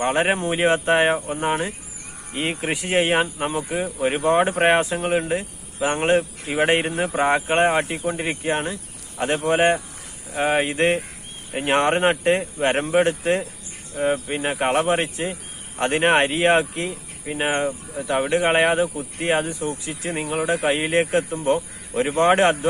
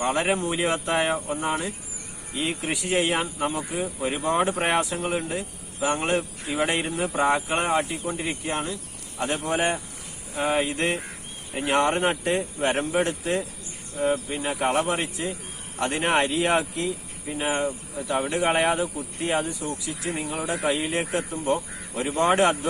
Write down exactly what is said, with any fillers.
വളരെ മൂല്യവത്തായ ഒന്നാണ്. ഈ കൃഷി ചെയ്യാൻ നമുക്ക് ഒരുപാട് പ്രയാസങ്ങളുണ്ട്. ഇപ്പൊ ഞങ്ങള് ഇവിടെ ഇരുന്ന് പ്രാക്കളെ ആട്ടിക്കൊണ്ടിരിക്കുകയാണ്. അതേപോലെ ഇത് ഞാറ് നട്ട് വരമ്പെടുത്ത് പിന്നെ കള പറിച്ച് അതിനെ അരിയാക്കി പിന്നെ തവിട് കളയാതെ കുത്തി അത് സൂക്ഷിച്ച് നിങ്ങളുടെ കയ്യിലേക്ക് എത്തുമ്പോൾ ഒരുപാട് അധ്വാനം